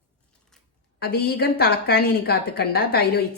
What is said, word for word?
അധികം തിളക്കാൻ ഇനി കാത്തുക്കണ്ട. തൈര് ഒഴിച്ച്